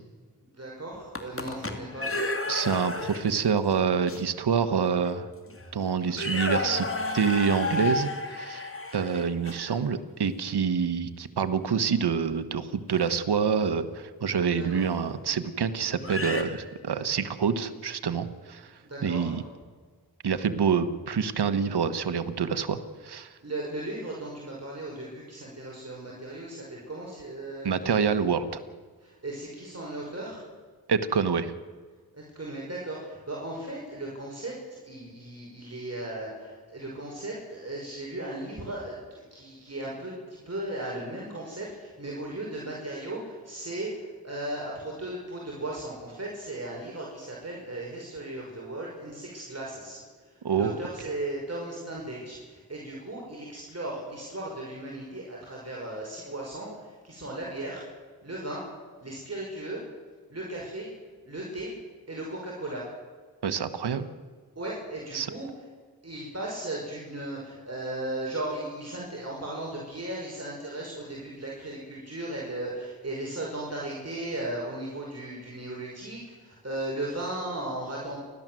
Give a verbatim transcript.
C'est un professeur euh, d'histoire euh, dans les universités anglaises, euh, il me semble, et qui, qui parle beaucoup aussi de, de route de la soie. Euh, moi, j'avais lu un de ses bouquins qui s'appelle euh, euh, Silk Roads, justement. Mais il, D'accord. il a fait beau, plus qu'un livre sur les routes de la soie. Le, le livre dont tu m'as parlé au début, qui s'intéresse aux matériaux, il s'appelle comment c'est, euh, Material World, et c'est qui son auteur? Ed Conway. Ed Conway, d'accord. Bah, en fait, le concept, il, il- il est, euh, le concept, euh, j'ai lu un livre euh, qui, qui est un peu, petit peu a le même concept, mais au lieu de matériaux, c'est euh, à propos de, pot de boisson. En fait, c'est un livre qui s'appelle euh, History of the World in Six Glasses. Oh, L'auteur, ok. c'est Tom Standage. Et du coup, il explore l'histoire de l'humanité à travers euh, six boissons qui sont la bière, le vin, les spiritueux, le café, le thé et le Coca-Cola. Ouais, c'est incroyable. Ouais, et du Ça- coup, il passe d'une. Euh, genre, il, il s'inté- en parlant de bière, il s'intéresse au début de l'agriculture et, le- et les sédentarités euh, au niveau du, du néolithique. Euh, le vin, en racontant